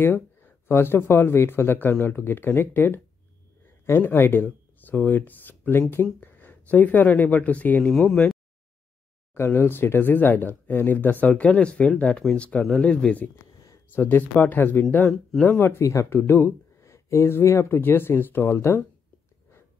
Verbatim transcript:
Here, first of all, wait for the kernel to get connected and idle. So it's blinking. So if you are unable to see any movement, kernel status is idle, and if the circle is filled, that means kernel is busy. So this part has been done. Now what we have to do is we have to just install the